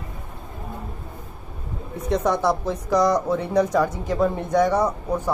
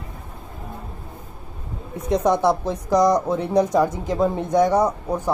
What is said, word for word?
इसके साथ आपको इसका ओरिजिनल चार्जिंग केबल मिल जाएगा और